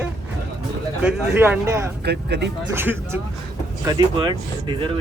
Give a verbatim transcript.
कधी अंड्या कधी कधी पण डिझर्व